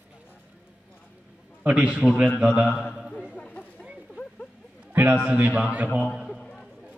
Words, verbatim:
ওটি সুরেন দাদা ক্রীড়া সুগী বাংলা